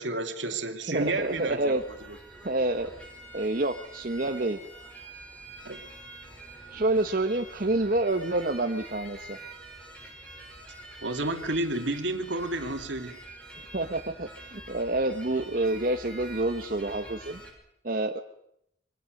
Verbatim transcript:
açıkçası. Sünger mi yöneteceğim evet. ee, Yok, sünger değil. Şöyle söyleyeyim, Krill ve Öglena'dan bir tanesi. O zaman Krill'dir. Bildiğim bir konu değil, onu söyleyeyim. Evet, bu e, gerçekten zor bir soru, haklısın. E,